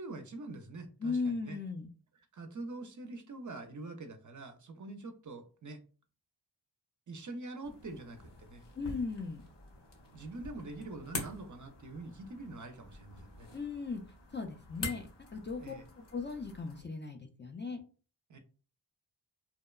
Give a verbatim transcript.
れが一番ですね、う確かにね。ん。活動している人がいるわけだから、そこにちょっとね、一緒にやろうっていうんじゃなくってね、うん。自分でもできることなんかあんのかなっていう風に聞いてみるのはありかもしれませんね。うん、そうですね。なんか情報をええ。ご存知かもしれないですよね。え。